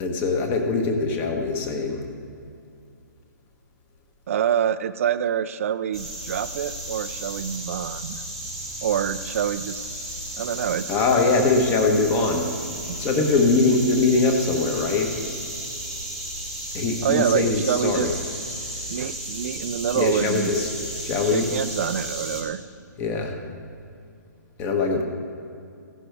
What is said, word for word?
And so I think, what do you think the Xiaomi is saying? Uh, it's either shall we drop it or shall we move on? Or shall we just, I don't know. It's oh yeah, I think it's shall we move on. So I think they're meeting, they're meeting up somewhere, right? He, oh yeah, like shall sorry. we just meet, meet in the middle yeah, shall and we just, shall we? Shake hands on it or whatever. Yeah. And I'm like,